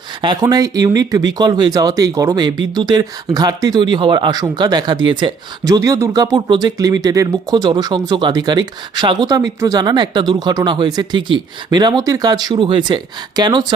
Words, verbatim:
এখন এই ইউনিট বিকল হয়ে যাওয়াতে এই গরমে বিদ্যুতের ঘাটতি তৈরি হওয়ার আশঙ্কা দেখা দিয়েছে। যদিও দুর্গাপুর প্রজেক্ট লিমিটেডের মুখ্য জনসংযোগ আধিকারিক স্বাগতা মিত্র জানান, একটা দুর্ঘটনা হয়েছে ঠিকই, মেরামতির কাজ শুরু হয়েছে। কেন